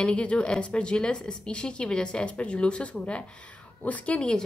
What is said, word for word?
यानी कि जो एस्परजिलस स्पीशी की वजह से एस्परजिलोसिस हो रहा है उसके लिए